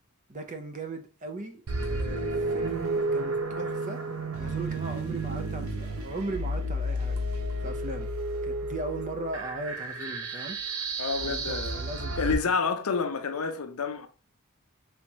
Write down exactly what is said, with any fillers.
ده كان جامد قوي، فيلم كان تحفه. عايز اقول لك انا عمري ما عيطت على عمري ما عيطت على اي حاجه في افلام، كانت دي اول مره اعيط على فيلم، فاهم؟ اه بجد اللي زعل اكتر لما كان واقف قدام